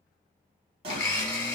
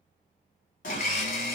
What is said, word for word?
(no speech)